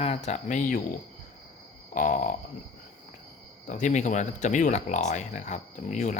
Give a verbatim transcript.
ถ้าจะไม่อยู่อ๋อตรงที่มีคำนวณจะไม่อยู่หลักร้อยนะครับจะไม่อยู่หลัก